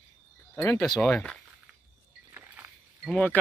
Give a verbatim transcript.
Tá vendo, pessoal? Olha. Vamos